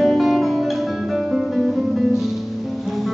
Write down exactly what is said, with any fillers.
(no speech)